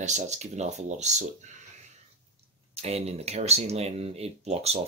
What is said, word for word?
it starts giving off a lot of soot. And in the kerosene lantern, it blocks off